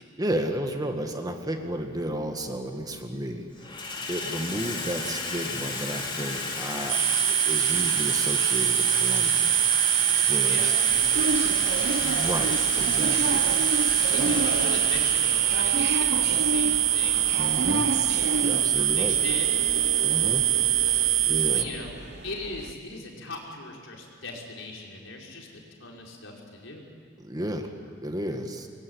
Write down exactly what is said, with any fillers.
Yeah, that was real nice. And I think what it did also, at least for me, it removed that stigma that I think I is usually associated with Colombia. Whereas, right, exactly. Uh, But like Mexico, kind of goes through the same thing. hmm You're absolutely They right. spit, hmm but you Yeah. know, it is it is a top tourist des- destination, and there's just a ton of stuff to do. Yeah, it is.